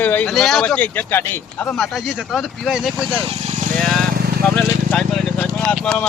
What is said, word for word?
માતાજી જતા પીવાય નહીં કોઈ દાડો. અમને લઈને સાહેબ સાહેબ આત્મા